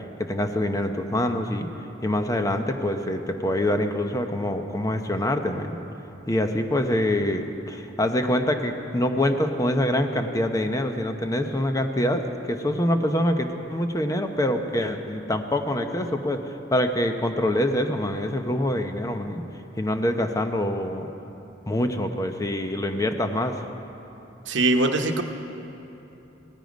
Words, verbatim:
que tengas tu dinero en tus manos y, y más adelante pues eh, te puede ayudar incluso a cómo, cómo gestionarte, ¿no? Y así pues eh, haz de cuenta que no cuentas con esa gran cantidad de dinero, sino tenés una cantidad que sos una persona que tiene mucho dinero, pero que tampoco en exceso, pues, para que controles eso, man, ese flujo de dinero, man, y no andes gastando mucho, pues, y lo inviertas más. Sí, vos decís